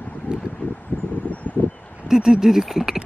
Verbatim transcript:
Dit, dit, dit,